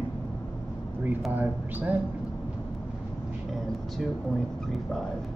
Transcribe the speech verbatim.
three five percent and two point three five.